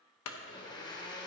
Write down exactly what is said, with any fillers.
(no speech)